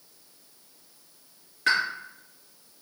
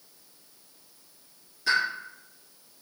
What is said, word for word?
(no speech)